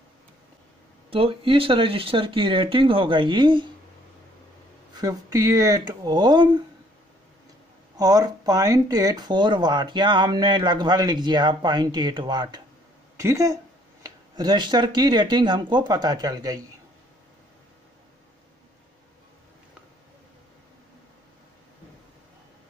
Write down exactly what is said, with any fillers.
तो इस रजिस्टर की रेटिंग हो गई अट्ठावन ओम और पॉइंट एट फोर वाट, यहाँ हमने लगभग लिख दिया पॉइंट एट वाट। ठीक है, रजिस्टर की रेटिंग हमको पता चल गई।